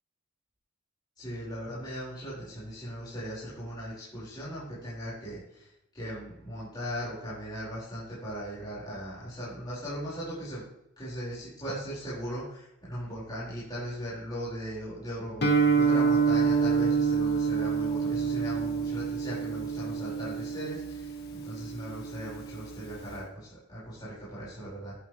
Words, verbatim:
Sí, la verdad me llama mucho la atención y sí me gustaría hacer como una excursión, aunque tenga que, que montar o caminar bastante para llegar a hasta, hasta lo más alto que se, que se si- pueda ser seguro en un volcán y tal vez verlo de, de, o- de otra montaña, tal vez este, donde se vea muy bonito. Eso sí me llama mucho la atención, ya que me gustan los atardeceres, entonces me gustaría mucho este, viajar a Costa, a Costa Rica para eso, la verdad.